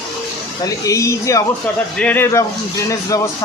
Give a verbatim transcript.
তাহলে এই যে অবস্থাটা ড্রেনের ড্রেনেজ ব্যবস্থা